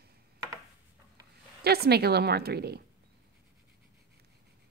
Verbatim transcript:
just to make it a little more three D.